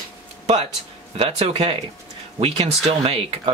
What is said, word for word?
But that's okay. We can still make a